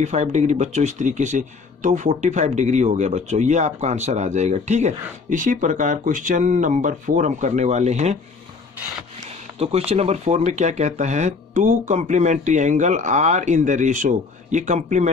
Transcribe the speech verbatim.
पैंतालीस डिग्री बच्चों इस तरीके से, तो पैंतालीस डिग्री हो गया बच्चों, ये आपका आंसर आ जाएगा। ठीक है, इसी प्रकार क्वेश्चन नंबर फोर हम करने वाले हैं। तो क्वेश्चन नंबर फोर में क्या कहता है, to complementary angle are in the ratio, ये कम्प्लीमेंट